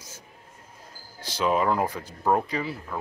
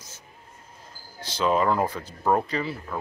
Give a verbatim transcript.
So I don't know if it's broken or